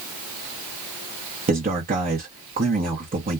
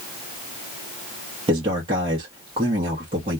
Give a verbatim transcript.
His dark eyes glaring out of the white